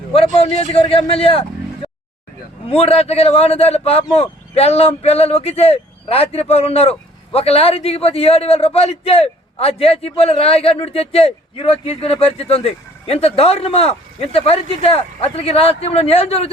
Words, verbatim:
కొరపాడు నియోజకవర్గ ఎమ్మెల్యే మూడు రాష్ట్రాల వాహనదారులు పాపము పెళ్ళం పిల్లలు ఒక్కితే రాత్రి పగలు ఉన్నారు. ఒక లారీ దిగిపోతే ఏడు వేల రూపాయలు ఇచ్చే ఆ జేసీపీలు రాయగఢ్ నుండి తెచ్చే ఈ రోజు తీసుకునే పరిస్థితి ఉంది. ఇంత దారుణమా, ఇంత పరిస్థితి అసలుకి రాష్ట్రంలో ఏం జరుగుతుంది?